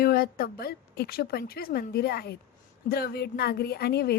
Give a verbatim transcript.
देवळात तब्बल एकशे पंचवीस मंदिरे आहेत. द्रविड, नागरी आणि वेद